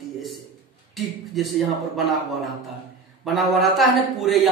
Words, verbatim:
ऐसे टिप जैसे यहाँ पर बना हुआ रहता है, बना हुआ रहता है ना पूरे